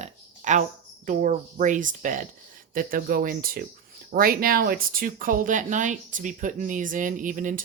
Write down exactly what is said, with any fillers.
outdoor raised bed that they'll go into. Right now, it's too cold at night to be putting these in, even into